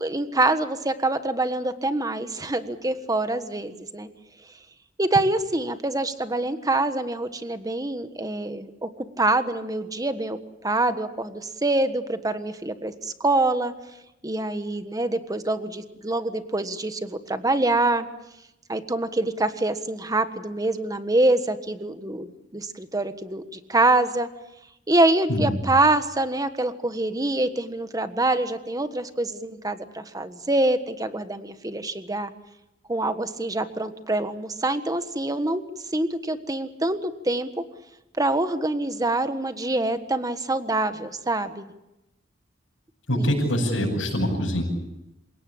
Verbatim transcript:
Em casa você acaba trabalhando até mais do que fora às vezes, né. E daí assim, apesar de trabalhar em casa, a minha rotina é bem, eh, ocupada, no meu dia é bem ocupado, eu acordo cedo, preparo minha filha para a escola, e aí, né, depois logo de logo depois disso eu vou trabalhar, aí tomo aquele café, assim, rápido mesmo na mesa aqui do do do escritório aqui do de casa, e aí o dia Uhum. passa, né, aquela correria e termina o trabalho, já tem outras coisas em casa para fazer, tem que aguardar minha filha chegar com algo, assim, já pronto para ela almoçar, então, assim, eu não sinto que eu tenho tanto tempo para organizar uma dieta mais saudável, sabe. O que que você costuma cozinhar?